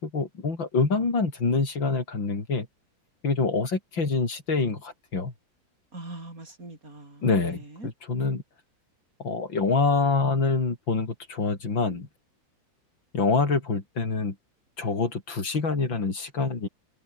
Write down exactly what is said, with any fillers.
그리고 뭔가 음악만 듣는 시간을 갖는 게 되게 좀 어색해진 시대인 것 같아요. 아 맞습니다. 네. 네. 그래서 저는 어 영화는 보는 것도 좋아하지만 영화를 볼 때는 적어도 두 시간이라는 시간이